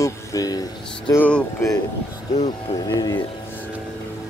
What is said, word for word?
Stupid, stupid, stupid idiots.